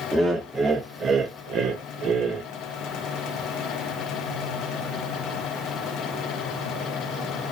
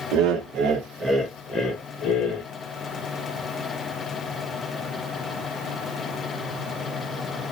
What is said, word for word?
(no speech)